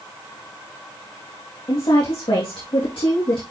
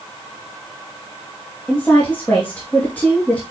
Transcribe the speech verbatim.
Inside his waist were the two little